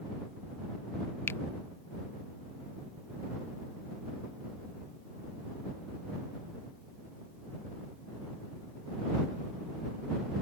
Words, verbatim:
(no speech)